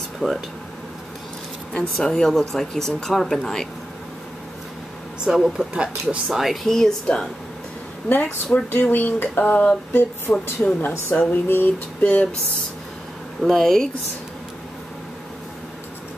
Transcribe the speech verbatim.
put. And so he'll look like he's in carbonite. So we'll put that to the side. He is done. Next we're doing a bib for tuna. So we need bibs legs.